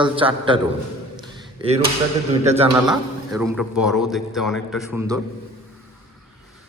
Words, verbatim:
চারটা রুম, এই রুমটাতে দুইটা জানালা, এই রুমটা বড়, দেখতে অনেকটা সুন্দর।